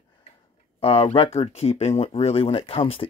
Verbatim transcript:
uh, record keeping, really, when it comes to